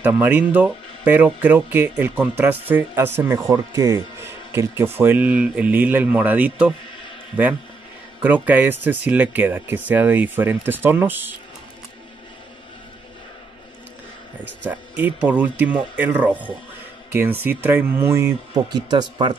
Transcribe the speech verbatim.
tamarindo, pero creo que el contraste hace mejor que, que el que fue el, el lila, el moradito. Vean, creo que a este sí le queda, que sea de diferentes tonos. Ahí está. Y por último el rojo, que en sí trae muy poquitas partes